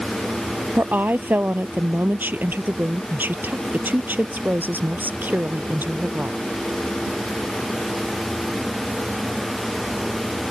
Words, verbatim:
Her eye fell on it the moment she entered the room, and she tucked the two chintz roses more securely into her glove.